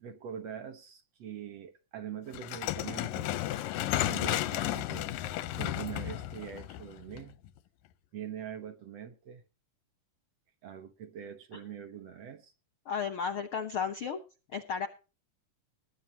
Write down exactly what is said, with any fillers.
¿Recordás que además de los medicamentos que alguna vez te haya hecho dormir, viene algo a tu mente? ¿Algo que te haya hecho dormir alguna vez? Además del cansancio, estar